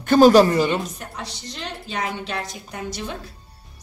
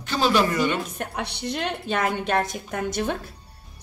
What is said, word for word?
Kımıldamıyorum. Benimkisi aşırı yani gerçekten cıvık.